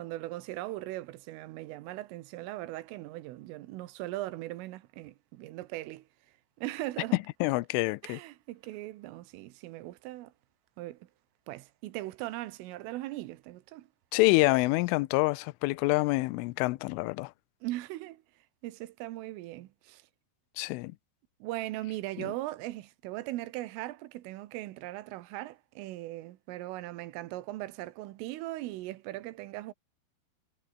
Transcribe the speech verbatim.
Cuando lo considero aburrido, pero si me, me llama la atención, la verdad que no, yo, yo no suelo dormirme en la- eh, viendo peli. Ok, ok. Es que no, sí, sí me gusta, eh, pues, ¿y te gustó, no? El Señor de los Anillos, ¿te gustó? Sí, a mí me encantó. Esas películas me, me encantan, la verdad. Eso está muy bien. Sí. Bueno, mira, yo eh, te voy a tener que dejar porque tengo que entrar a trabajar, eh, pero bueno, me encantó conversar contigo y espero que tengas